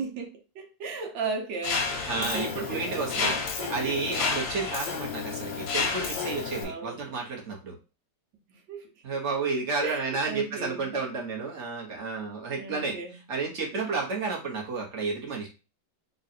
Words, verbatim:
Okay. ఆ! ఇప్పుడు పోయింటికొస్తా. అది అప్పుడొచ్చేది కాదనమాట నాకసలకి. చెవులు మిక్స్ అయ్యి వచ్చేది వాళ్ళతోటి మాట్లాడుతున్నప్పుడు. "అరె బాబు! ఇది కాదురా నాయనా" అని చెప్పేసి అనుకుంటా ఉంటాను నేను. ఆహ్, ఆ! ఇట్లనే. ఓకే. ఆయన చెప్పినప్పుడు అర్థం కానప్పుడు నాకు అక్కడ ఎదుటి మనిషి